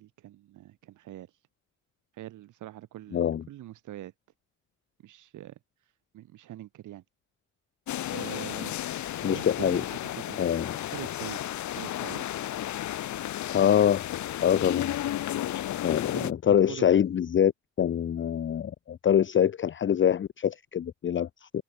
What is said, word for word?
كان كان خيال. خيال بصراحة على كل اه كل المستويات. مش م- مش هننكر يعني. مش ده حقيقي. اه حاجة تخوف. اه اه طبعا. آه، طارق السعيد اسطوري. بالذات كان آه، طارق السعيد كان حاجة زي أحمد فتحي كده بيلعب